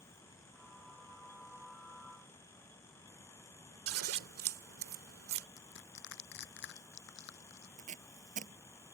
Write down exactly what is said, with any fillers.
(no speech)